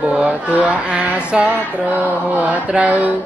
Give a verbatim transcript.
bùa thua a xó trô hùa trâu